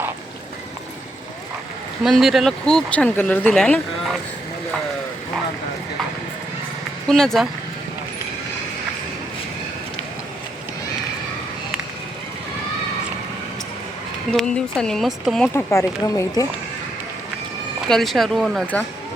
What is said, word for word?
मंदिराला खूप छान कलर दिलाय ना. कुणाचा? दोन दिवसांनी मस्त मोठा कार्यक्रम आहे इथे कलशारोहणाचा.